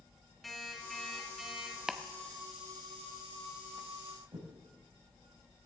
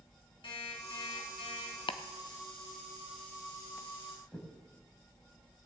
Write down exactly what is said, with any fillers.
(no speech)